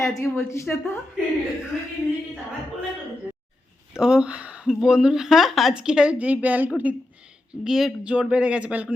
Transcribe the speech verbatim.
আজকে বলছিস না তো। তো বন্ধুরা আজকে যেই ব্যালকনি গিয়ে জোর বেড়ে গেছে ব্যালকনি